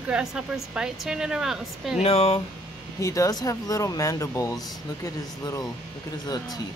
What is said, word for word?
Grasshopper's bite? Turn it around and spin it. No, he does have little mandibles. Look at his little, look at his little teeth.